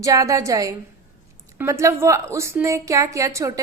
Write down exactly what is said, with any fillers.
ज्यादा जाए। मतलब वो उसने क्या किया, छोटे